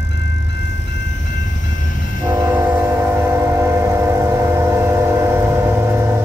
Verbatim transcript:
(no speech)